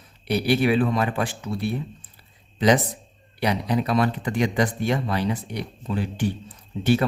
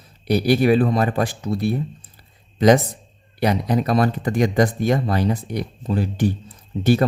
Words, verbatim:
ए ए की वैल्यू हमारे पास to the है, प्लस यानी एन का मान कितना दिया, दस दिया, माइनस एक गुणे डी, डी का